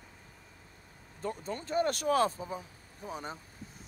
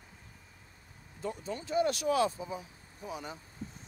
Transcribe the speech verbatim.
Don't don't try to show off, Papa. Come on now.